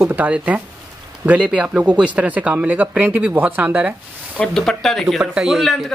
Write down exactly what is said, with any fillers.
को बता देते हैं। गले पे आप लोगों को इस तरह से काम मिलेगा, प्रिंट भी बहुत शानदार है और दुपट्टा देखिए, दुपट्टा ये